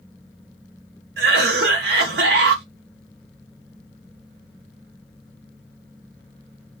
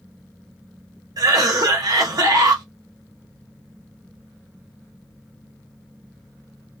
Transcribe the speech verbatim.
(no speech)